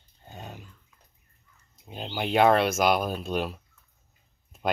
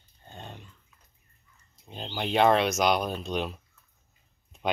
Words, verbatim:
Um, yeah, my yarrow is all in bloom.